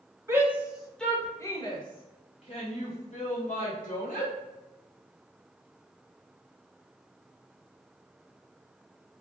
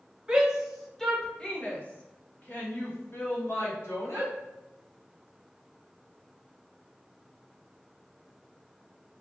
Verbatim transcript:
Mister Penis, can you fill my donut?